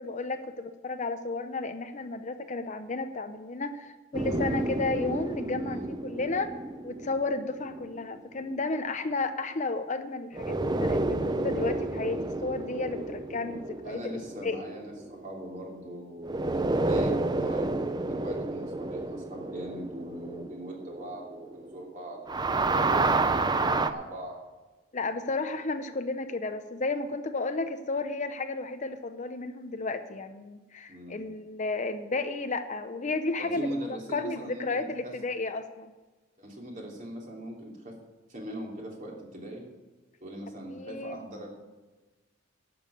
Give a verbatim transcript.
بقول لك كنت بتفرج على صورنا، لان احنا المدرسه كانت عندنا بتعمل لنا كل سنه كده يوم نتجمع فيه كلنا وتصور الدفعه كلها، فكان ده من احلى احلى واجمل الحاجات اللي موجوده دلوقتي في حياتي. الصور دي هي اللي بترجعني لذكريات انا لسه الابتدائي. معايا ناس صحابه برضه هناك، ودلوقتي هم اصحابي اصحاب جامد وبنود بعض وبنزور بعض وبنخرج مع بعض. لا بصراحه احنا مش كلنا كده، بس زي ما كنت بقول لك الصور هي الحاجه الوحيده اللي فاضلالي منهم دلوقتي يعني. مم. ال- الباقي لا، وهي دي كان الحاجه في اللي مدرسين بتفكرني مثلا بذكريات ممكن تخاف الابتدائي اصلا. كان في مدرسين مثلا ممكن تخاف منهم كده في وقت ابتدائي، تقولي مثلا خايفة اكيد. احضر.